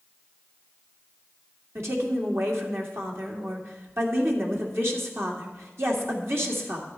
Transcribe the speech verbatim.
By taking them away from their father, or by leaving them with a vicious father. Yes, a vicious father.